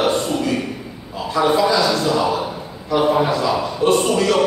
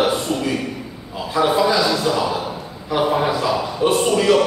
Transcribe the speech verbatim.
速率啊，它的方向性是好的，它的方向是好，而速率又